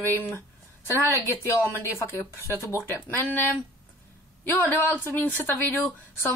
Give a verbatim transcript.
Sen här är G T A, men det fuckar upp, så jag tog bort det. Men eh, ja, det var alltså min sätta video som